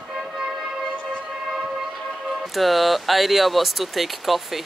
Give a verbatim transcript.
The idea was to take coffee